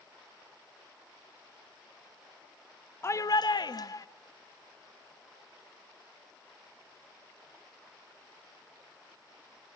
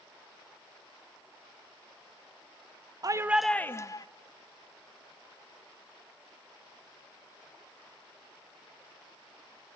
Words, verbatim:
Are you ready?